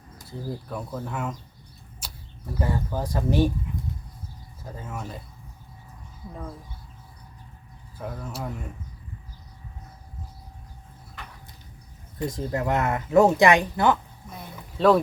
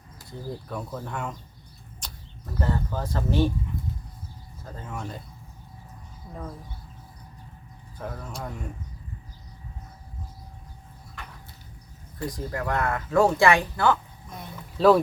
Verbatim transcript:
ชีวิตของคนเฮามันก็พอสำนี้สะแตงอ่อนเลยโดยสะแตงอ่อนคือสิแบบว่าโล่งใจเนาะโล่ง